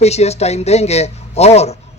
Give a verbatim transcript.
auspicious time देंगे और